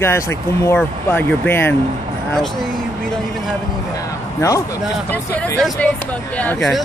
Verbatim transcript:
Guys, like for more uh, your band. Uh, Actually, we don't even have an email. No? No. Just hit us on Facebook, yeah. Okay.